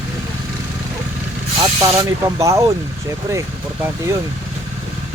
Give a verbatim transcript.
At para may pambaon, syempre, importante yun.